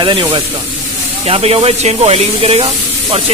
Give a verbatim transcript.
फायदा नहीं होगा इसका। यहाँ पे क्या होगा, चेन को ऑयलिंग भी करेगा और